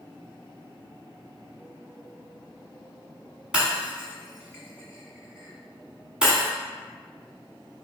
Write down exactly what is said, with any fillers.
(no speech)